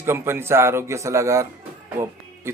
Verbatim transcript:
कंपनीचा आरोग्य सल्लागार व